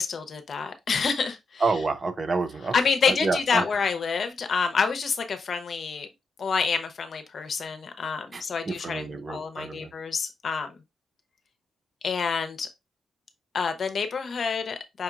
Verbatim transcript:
still did that. Oh, wow, okay, that was I okay, mean, they uh, did yeah, do that um where I lived, um, I was just, like, a friendly well, I am a friendly person, um, so I You're do try to friendly meet neighborhood, all of my right, right. neighbors, um and, uh, the neighborhood that